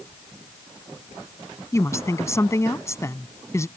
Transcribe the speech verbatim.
You must think of something else, then. Is it